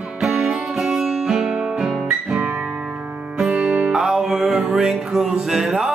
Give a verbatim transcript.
Our wrinkles and our